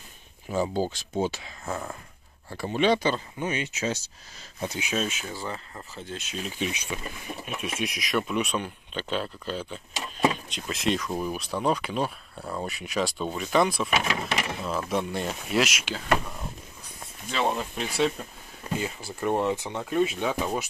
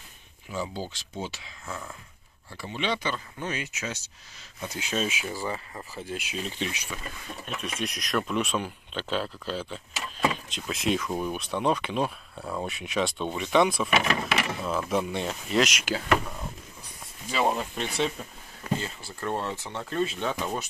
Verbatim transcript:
бокс под аккумулятор, ну и часть, отвечающая за входящее электричество. Это здесь еще плюсом такая какая-то типа сейфовые установки, но очень часто у британцев данные ящики сделаны в прицепе и закрываются на ключ для того,